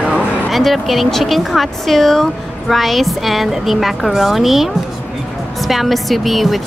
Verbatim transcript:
I ended up getting chicken katsu, rice, and the macaroni. Spam musubi with